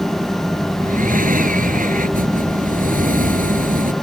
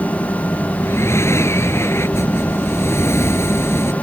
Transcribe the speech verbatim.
(no speech)